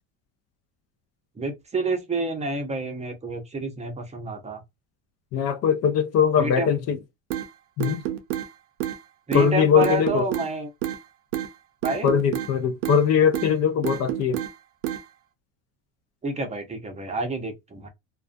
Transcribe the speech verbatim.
Web series भी नहीं भाई, मेरे को वेब सीरीज नहीं पसंद आता। मैं आपको एक सजेस्ट करूंगा, बैटलशिप। फ्री टाइम पर है तो मैं भाई फर्जी फर्जी वेब सीरीज देखो, बहुत अच्छी है। ठीक है भाई, ठीक है भाई, आगे देखते हैं।